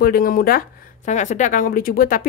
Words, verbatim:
apple dengan mudah. Sangat sedap, kalian boleh cuba. Tapi